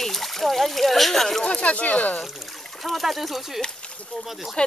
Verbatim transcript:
对，要要要下去了，他们带队出去。